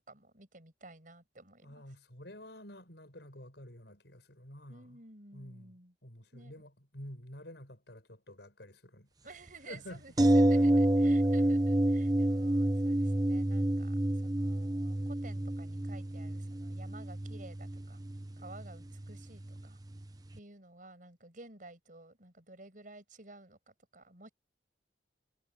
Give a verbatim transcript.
かも見てみたいなって思いまああ、す。それはな、なんとなくわかるような気がするな。ううん、ん。面白い。でね。も、うん、慣れなかったらちょっとがっかりする。そうですね。でもそうですね。なんかその古典とかに書いてあるその山が綺麗だとか川が美しいとかっていうのがなんか現代となんかどれぐらい違うのかとかも